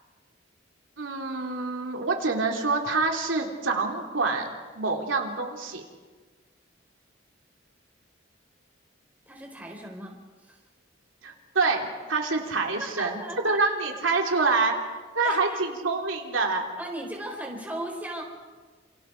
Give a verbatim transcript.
嗯，我只能说它是掌管某样东西。他是财神吗？对，他是财神，这都让你猜出来，那还挺聪明的。啊，你这个很抽象。